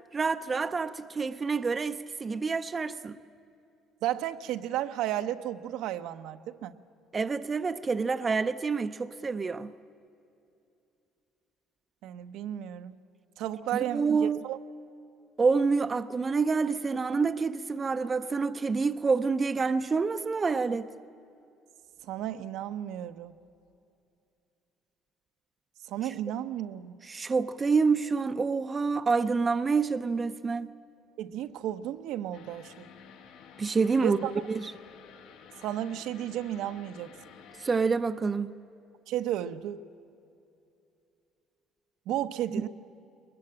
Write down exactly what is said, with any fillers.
Rahat rahat artık keyfine göre eskisi gibi yaşarsın. Zaten kediler hayalet obur hayvanlar değil mi? Evet evet, kediler hayalet yemeyi çok seviyor. Yani bilmiyorum. Tavuklar yem yese Yo, olmuyor, aklıma ne geldi? Sena'nın da kedisi vardı. Bak sen o kediyi kovdun diye gelmiş olmasın o hayalet? sana inanmıyorum. Sana inanmıyorum. Şoktayım şu an. Oha, aydınlanma yaşadım resmen. Kediyi kovdum diye mi oldu her şey? Bir şey diyeyim mi? Ve sana, Olabilir. sana bir şey diyeceğim inanmayacaksın. Söyle bakalım. Kedi öldü. Bu o kedinin